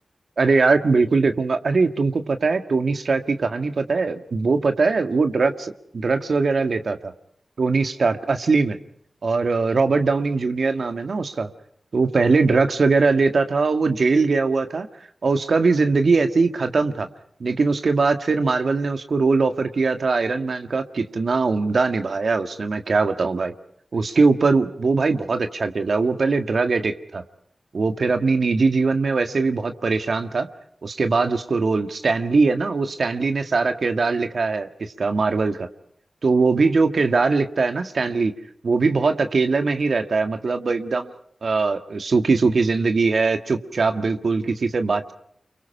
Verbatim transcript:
अरे यार बिल्कुल देखूंगा। अरे तुमको पता है टोनी स्टार्क की कहानी पता है? वो पता है वो ड्रग्स ड्रग्स वगैरह लेता था टोनी स्टार्क असली में। और अ, रॉबर्ट डाउनिंग जूनियर नाम है ना उसका। तो वो पहले ड्रग्स वगैरह लेता था, वो जेल गया हुआ था और उसका भी जिंदगी ऐसे ही खत्म था। लेकिन उसके बाद फिर मार्वल ने उसको रोल ऑफर किया था आयरन मैन का, कितना उम्दा निभाया उसने, मैं क्या बताऊं भाई। उसके ऊपर वो भाई बहुत अच्छा खेला। वो पहले ड्रग एडिक्ट था, वो फिर अपनी निजी जीवन में वैसे भी बहुत परेशान था। उसके बाद उसको रोल स्टैनली है ना, वो स्टैनली ने सारा किरदार लिखा है इसका मार्वल का। तो वो भी जो किरदार लिखता है ना स्टैनली, वो भी बहुत अकेले में ही रहता है, मतलब एकदम अ, सूखी सूखी जिंदगी है, चुपचाप बिल्कुल किसी से बात